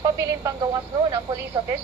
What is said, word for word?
Papiling panggawas noon ang police officer